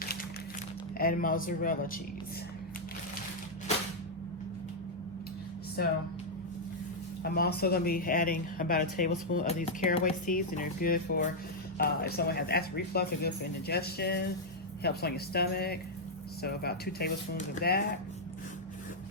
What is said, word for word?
and mozzarella cheese. So I'm also going to be adding about a tablespoon of these caraway seeds, and they're good for uh, if someone has acid reflux. They're good for indigestion, helps on your stomach. So about two tablespoons of that.